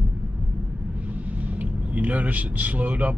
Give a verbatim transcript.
You notice it slowed up